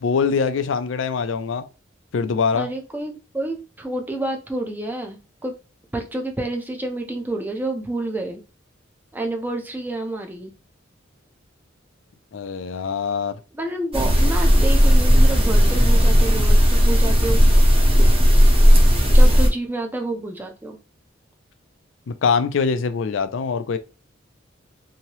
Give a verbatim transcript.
बोल दिया कि शाम के टाइम आ जाऊंगा, फिर दोबारा। अरे कोई कोई छोटी बात थोड़ी है। कोई बच्चों की पेरेंट्स टीचर मीटिंग थोड़ी है जो भूल गए। एनिवर्सरी है हमारी। अरे यार। मैंने बहु- मैं देख रही हूँ मेरा बर्थडे भूल जाते हो, एनिवर्सरी भूल जाते हो। जब तो जी में आता है वो भूल जाते हो। मैं काम की वजह से भूल जाता हूँ और कोई।